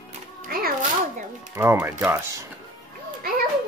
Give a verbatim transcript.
I have all of them. Oh my gosh. I have